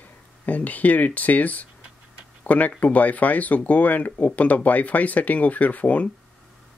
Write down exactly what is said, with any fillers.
and here it says connect to Wi-Fi. So go and open the Wi-Fi setting of your phone.